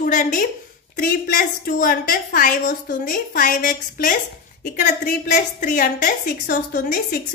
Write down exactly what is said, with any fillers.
చూడండి three plus two అంటే five వస్తుంది, ఫైవ్ ఎక్స్ ప్లస్ ఇక్కడ త్రీ ప్లస్ త్రీ అంటే సిక్స్ వస్తుంది, సిక్స్